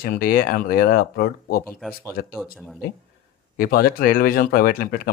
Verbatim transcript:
HMDA and RERA approved open plots ప్రాజెక్టే వచ్చామండి. ఈ project rail vision private limited